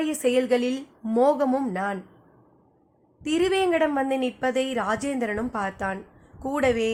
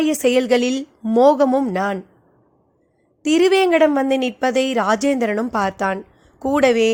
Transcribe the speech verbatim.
செயல்களில் மோகமும் நான். திருவேங்கடம் வந்து நிற்பதை ராஜேந்திரனும் பார்த்தான். கூடவே